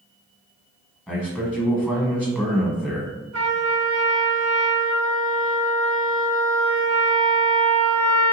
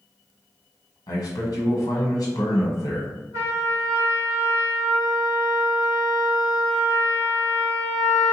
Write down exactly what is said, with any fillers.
I expect you will find Miss Byrne up there.